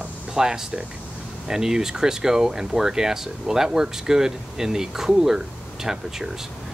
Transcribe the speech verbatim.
plastic, and you use Crisco and boric acid. Well, that works good in the cooler temperatures.